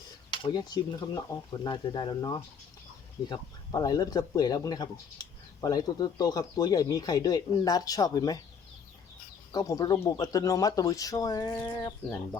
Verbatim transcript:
ขอแยกชิมนะครับเนาะอ๋อก็น่าจะได้แล้วเนาะนี่ครับปลาไหลเริ่มจะเปื่อยแล้วพวกนี้ครับปลาไหลตัวโตๆครับตัวใหญ่มีไข่ด้วยนัดชอบเห็นไหมก็ผมระบบอัตโนมัติตัวช่วยนั่นบ่